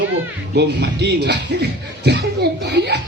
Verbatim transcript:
Gue mati gue.